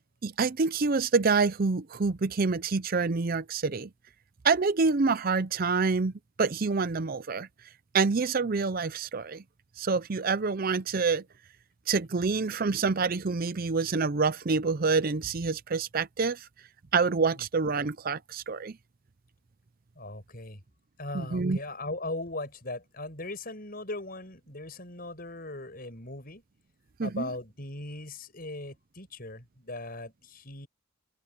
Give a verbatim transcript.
I think he was the guy who who became a teacher in New York City. And they gave him a hard time, but he won them over. And he's a real life story. So if you ever want to to glean from somebody who maybe was in a rough neighborhood and see his perspective, I would watch the Ron Clark story. Okay. Ah, okay. Hmm. I'll, I'll watch that. And there is another one. There is another uh, movie Hmm. about this uh, teacher that he